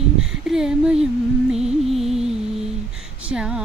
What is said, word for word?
രമയും നീ